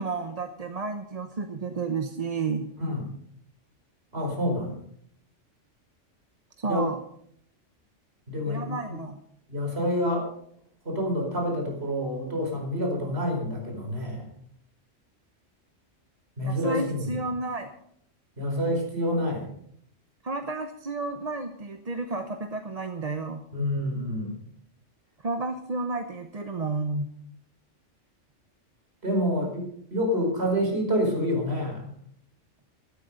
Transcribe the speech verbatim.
もだって毎日お通じ出てるし、うん、あ、そうだ。そう。でも、やばいもん。野菜がほとんど食べたところをお父さん見たことないんだけどね。野菜必要ない。野菜必要ない。体が必要ないって言ってるから食べたくないんだよ。うん。体必要ないって言ってるもん。でも、よく風邪ひいたりするよね。